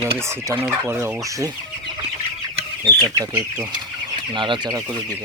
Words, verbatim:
এভাবে ছিটানোর পরে অবশ্যই ট্রাক্টরটাকে একটু নাড়াচাড়া করে দিবে।